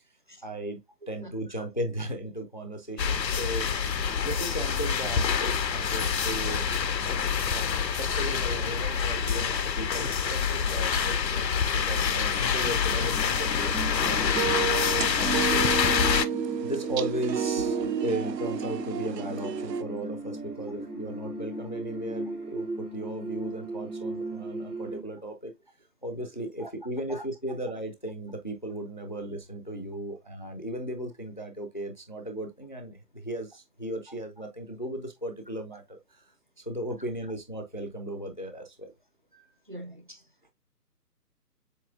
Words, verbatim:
I tend to jump in into conversation. So this is something that is wanted to uh, especially you know, women or even people, especially uh, especially that uh, introverts and other people. So this always uh, turns out to be a bad option for all of us, because if you are not welcomed anywhere to put your views and thoughts on, on a particular topic, obviously if you, even if you say the right thing, the people would never listen to you, and even they will think that okay, it's not a good thing, and he has he or she has nothing to do with this particular matter, so the opinion is not welcomed over there as well. You're right.